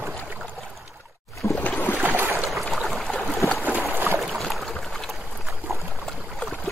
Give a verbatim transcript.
(no speech)